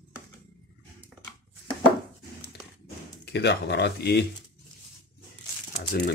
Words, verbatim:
كده يا حضرات ايه، عايزين